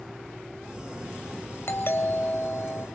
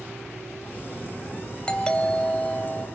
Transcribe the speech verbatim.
(no speech)